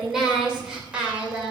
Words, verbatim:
Nice. I love